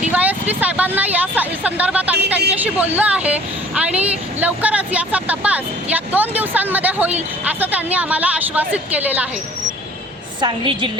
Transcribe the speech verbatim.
D Y S P साहेबांना या संदर्भात आम्ही त्यांच्याशी बोललो आहे आणि लवकरच याचा तपास या दोन दिवसांमध्ये होईल असं त्यांनी आम्हाला आश्वासित केलेलं आहे. सांगली जिल्ह्यात